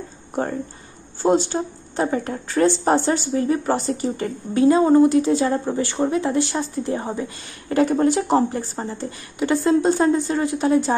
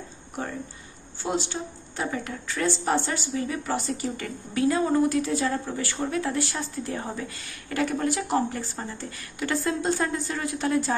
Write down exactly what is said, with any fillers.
করেন। Full stop. তারপর এটা ট্রেসপাসার্স উইল বি প্রসিকিউটেড, বিনা অনুমতিতে যারা প্রবেশ করবে তাদের শাস্তি দেওয়া হবে, এটাকে বলেছে কমপ্লেক্স বানাতে। তো এটা সিম্পল সেন্টেন্সে রয়েছে, তাহলে